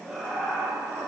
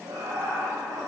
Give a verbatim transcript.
(no speech)